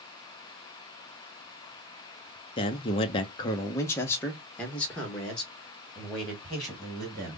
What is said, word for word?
Then he went back to Colonel Winchester and his comrades, and waited patiently with them.